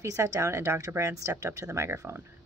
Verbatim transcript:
He sat down and Doctor Brand stepped up to the microphone.